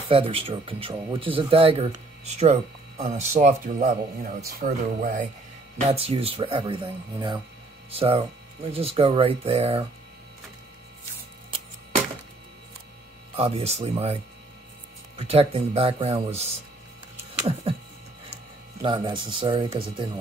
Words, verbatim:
feather stroke control, which is a dagger stroke on a softer level. You know, it's further away, and that's used for everything, you know. So we just go right there. Obviously, my protecting the background was not necessary because it didn't work.